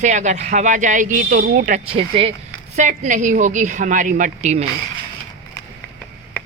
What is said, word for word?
से अगर हवा जाएगी तो रूट अच्छे से सेट नहीं होगी हमारी मिट्टी में।